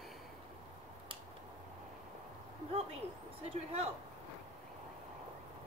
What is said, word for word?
Help me! You said you would help.